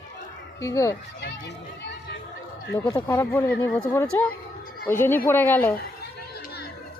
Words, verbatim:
কি গো, লোকে তো খারাপ বলবে, নিয়ে বসে পড়েছ, ওই জন্যই পড়ে গেল।